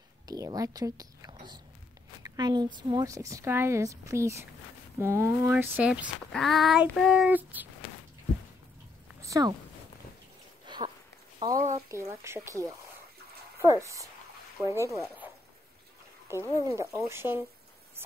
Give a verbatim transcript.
the Electric Eagles. I need some more subscribers, please. More subscribers. So, all of the Electric Eagles. First, where they live. They live in the ocean.